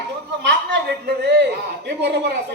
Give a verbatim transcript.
तुझं माप नाही भेटलं रे. हे बरोबर असेल.